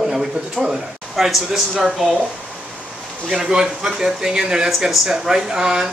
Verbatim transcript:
Now we put the toilet on. Alright, so this is our bowl. We're going to go ahead and put that thing in there. That's got to set right on